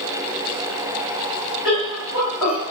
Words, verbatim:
(no speech)